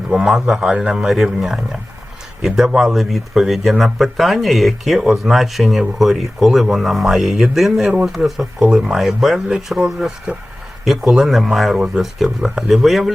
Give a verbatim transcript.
двома загальними рівняннями. І давали відповіді на питання, які означені вгорі. Коли вона має єдиний розв'язок, коли має безліч розв'язків і коли немає розв'язків взагалі.